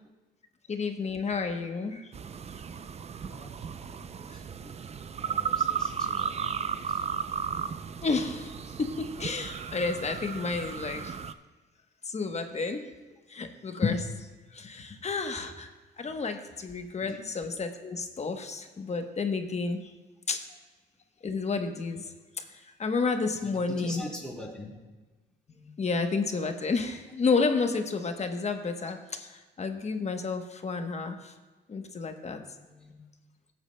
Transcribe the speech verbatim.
Good evening. How are you? Oh yes, I think mine is like two over ten because I don't like to regret some certain stuffs, but then again, it is what it is. I remember this Did you say morning. two over ten? Yeah, I think two over ten. No, let me not say two over ten. I deserve better. I'll give myself four and a half. Something like that.